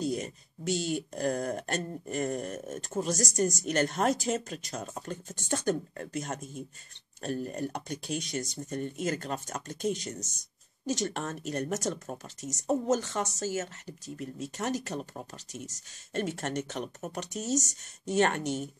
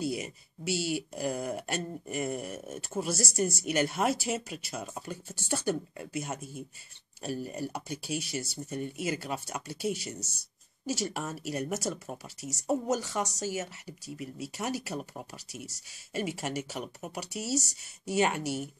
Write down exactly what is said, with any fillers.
بأن تكون ريزيستنس إلى الهاي تمبرتشر، فتستخدم بهذه الابليكيشنز مثل الايرجرافت ابليكيشنز. نجي الآن إلى الميتال بروبرتيز. أول خاصية راح نبدي بالميكانيكال بروبرتيز. الميكانيكال بروبرتيز يعني